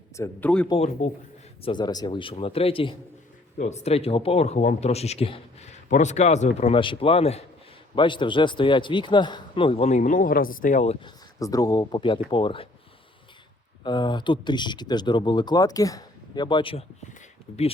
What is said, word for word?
Це другий поверх був, це зараз я вийшов на третій. І от з третього поверху вам трошечки порозказую про наші плани. Бачите, вже стоять вікна, ну вони і минулого разу стояли з другого по п'ятий поверх. Тут трішечки теж доробили кладки, я бачу. В більш